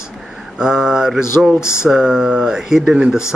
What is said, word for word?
uh, results uh, hidden in the